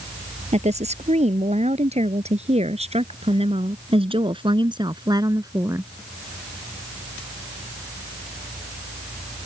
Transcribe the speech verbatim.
At this a scream, loud and terrible to hear, struck upon them all, as Joel flung himself flat on the floor.